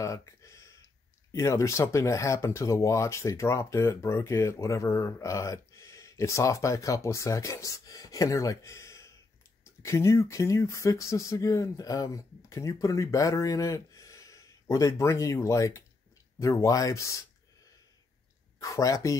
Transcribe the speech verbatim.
uh, you know, there's something that happened to the watch. They dropped it, broke it, whatever. Uh, it's off by a couple of seconds. And they're like, can you, can you fix this again? Um, can you put a new battery in it? Or they bring you like their wife's crappy